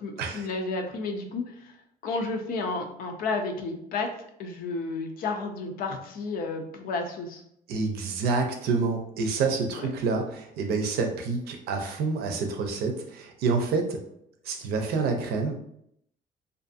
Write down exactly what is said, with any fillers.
Mmh, tu me l'avais appris, mais du coup, quand je fais un un plat avec les pâtes, je garde une partie, heu, pour la sauce. Exactement et ça, ce truc-là et bah, il s'applique à fond à cette recette et en fait, ce qui va faire la crème